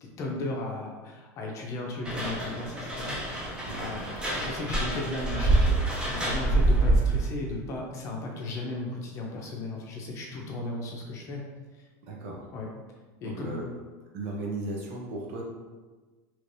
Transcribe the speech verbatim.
des tonnes d'heures à, à étudier un truc. Euh, je sais que j'ai fait bien le fait de ne pas être stressé et de pas, que ça impacte jamais mon quotidien personnel. En fait, je sais que je suis tout le temps en avance sur ce que je fais. D'accord. Ouais. Et Donc, que, heu, l'organisation pour toi